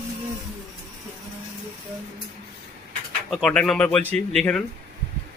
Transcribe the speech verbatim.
Contact number বলছি, লিখে নেন।